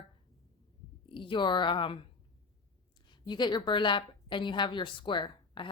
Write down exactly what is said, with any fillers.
your, um, you get your burlap and you have your square.